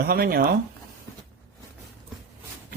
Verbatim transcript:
하면요